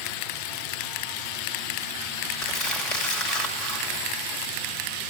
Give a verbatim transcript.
(no speech)